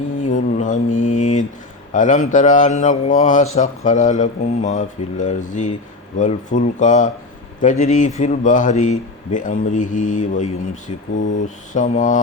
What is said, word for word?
الحميد ألم تر أن الله سخر لكم ما في الأرض والفلك تجري في البحر بأمره ويمسك السماء